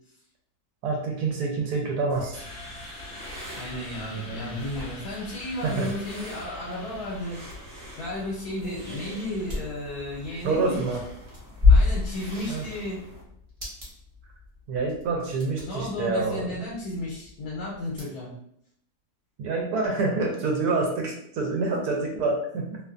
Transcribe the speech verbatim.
Artık kimse kimseyi tutamaz. Aynen ya. Ya bilmiyorum. Sen şey var. Senin araba vardı. Galiba şeydi. Neydi? Eee... Toros mu? Aynen çizmişti. Ya ilk bak çizmişti ne işte ya. Ne oldu? Neden çizmiş? Ne, ne yaptın çocuğa? Ya ilk bak çocuğu astık. Çocuğu ne yapacağız ilk bak.